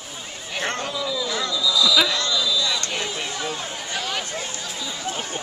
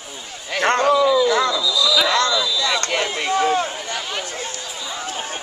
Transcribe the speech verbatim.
Got him. Got him. Got him. That can't be good.